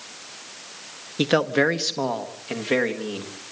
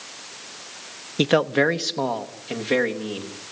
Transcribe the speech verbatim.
He felt very small and very mean.